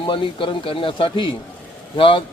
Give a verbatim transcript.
सामान्यीकरण करण्यासाठी ह्या